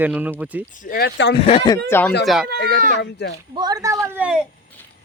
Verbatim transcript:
নুনু পুচি চামচা চামচা চামচা